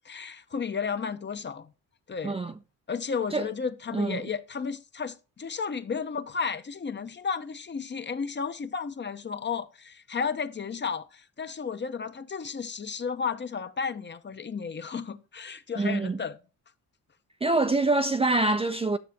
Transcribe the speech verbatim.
会比原来要慢多少？对，嗯，而且我觉得就就是他们也嗯也他们他就效率没有那么快，就是你能听到那个讯息，哎，那个消息放出来说哦还要再减少，但是我觉得等到它正式实施的话，最少要半年或者一年以后，就还有的嗯。等。因为我听说西班牙就是我